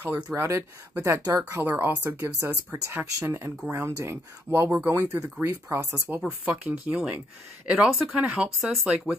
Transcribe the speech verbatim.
color throughout it, but that dark color also gives us protection and grounding while we're going through the grief process, while we're fucking healing. It also kind of helps us like with